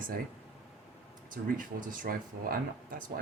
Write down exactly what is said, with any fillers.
say, to reach for, to strive for, and that's what